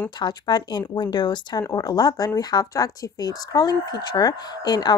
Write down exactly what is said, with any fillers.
touchpad in Windows ten or eleven, we have to activate scrolling feature in our